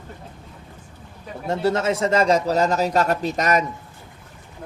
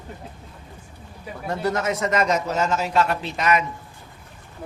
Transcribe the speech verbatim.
Pag nandun na kayo sa dagat, wala na kayong kakapitan.